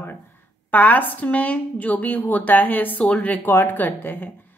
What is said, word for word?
Past में जो भी होता है सोल रिकॉर्ड करते हैं।